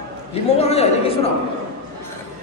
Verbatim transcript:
Lima orang je, jadi seorang.